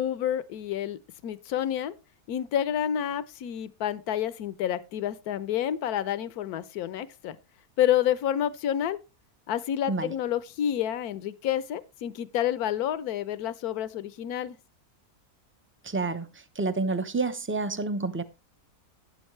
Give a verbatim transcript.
Louvre y el Smithsonian integran apps y pantallas interactivas también para dar información extra, pero de forma opcional. Así la Vale. tecnología enriquece sin quitar el valor de ver las obras originales. Claro, que la tecnología sea solo un complemento